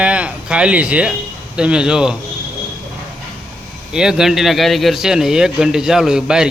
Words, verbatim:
ખાલી છે તમે જુઓ એક ઘંટીના કારીગર છે ને એક ઘંટી ચાલુ બહાર